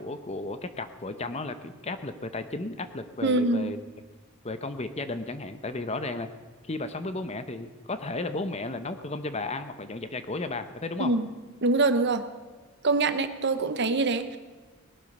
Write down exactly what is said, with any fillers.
của của các cặp vợ chồng đó là cái áp lực về tài chính, áp lực về về về, về công việc gia đình chẳng hạn. Tại vì rõ ràng là khi bà sống với bố mẹ thì có thể là bố mẹ là nấu cơm cho bà ăn hoặc là dọn dẹp nhà cửa cho bà, có thấy đúng không? Ừ. Đúng rồi, đúng rồi. Công nhận đấy, tôi cũng thấy như thế.